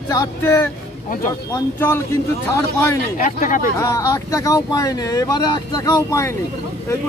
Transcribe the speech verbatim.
চারটে অঞ্চল কিন্তু ছাড় পায়নি, এক টাকা এক টাকাও পায়নি, এবারে এক টাকাও পায়নি।